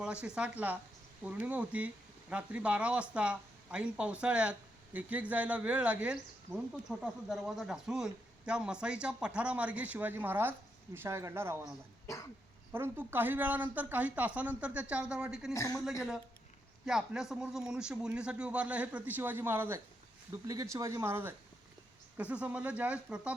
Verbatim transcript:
सोळाशे साठला पौर्णिमा होती, रात्री बारा वाजता ऐन पावसाळ्यात एक एक जायला वेळ लागेल म्हणून तो छोटासा दरवाजा ढासून त्या मसाईच्या पठारामार्गे शिवाजी महाराज विशाळगडला रवाना झाले. परंतु काही वेळानंतर काही तासानंतर त्या चार दरवाजा ठिकाणी समजलं गेलं की आपल्यासमोर जो मनुष्य बोलण्यासाठी उभारला हे प्रति शिवाजी महाराज आहे, डुप्लिकेट शिवाजी महाराज आहे. कसं समजलं, ज्यावेळेस प्रताप